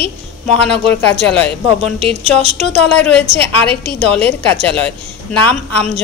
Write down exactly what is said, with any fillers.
মহানগর কার্যালয়। ভবনটির ষষ্ঠ তলায় রয়েছে আরেকটি দলের কার্যালয়, নাম আমজন।